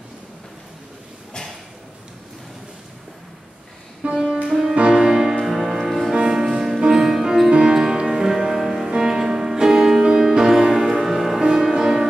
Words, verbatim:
(no speech)